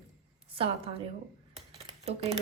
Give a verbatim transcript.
सात आ रहे हो तो कई